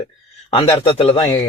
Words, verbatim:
அந்த அர்த்தத்துல தான்